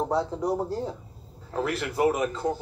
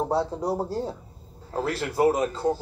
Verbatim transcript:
Go back and do them again. A recent vote on corporate